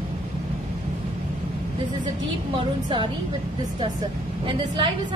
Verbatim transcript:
This is a deep maroon sari with this tussar, and this live is